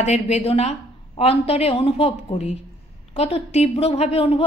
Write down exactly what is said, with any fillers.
তাদের বেদনা অন্তরে অনুভব করি, কত তীব্রভাবে অনুভব